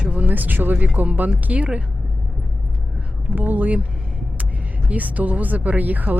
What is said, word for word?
що вони з чоловіком банкіри були. І з Тулузи переїхали